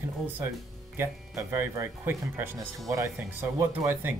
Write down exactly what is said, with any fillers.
can also get a very, very quick impression as to what I think. So what do I think?